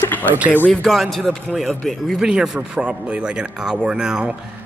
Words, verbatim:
Okay, we've gotten to the point of being, we've been here for probably like an hour now.